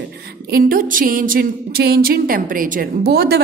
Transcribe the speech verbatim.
into change in change in temperature. Both the